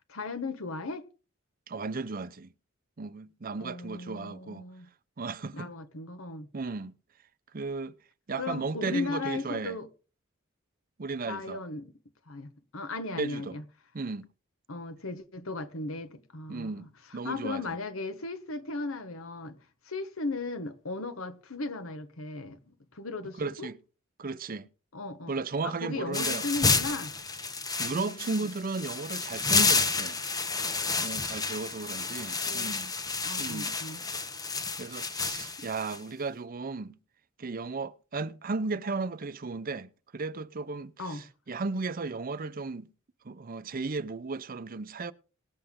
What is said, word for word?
자연을 좋아해? 어, 완전 좋아하지. 어, 나무 같은 거 좋아하고, 어, 어, 나무 같은 거. 음, 그, 약간 그럼 멍 때리는 거 되게 좋아해. 우리나라에서도 우리나라에서. 자연, 자연. 어, 아니야, 아니야, 제주도. 아니야. 음, 어, 제주도 같은데. 아, 음, 너무 아, 그럼 좋아하지. 만약에 스위스 태어나면 스위스는 언어가 두 개잖아, 이렇게. 독일어도 쓰고? 그렇지, 그렇지. 어, 몰라, 어. 아, 정확하게 거기 영어도 모르는데, 쓰는구나. 유럽 친구들은 영어를 잘 쓰는 것 같아. 어, 잘 배워서 그런지. 음, 어, 어, 음. 어. 그래서, 야, 우리가 조금, 이렇게 영어, 한, 한국에 태어난 거 되게 좋은데, 그래도 조금, 어. 이 한국에서 영어를 좀, 어, 제이의 모국어처럼 좀 사용,